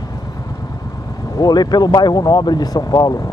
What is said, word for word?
Rolê pelo bairro Nobre de São Paulo.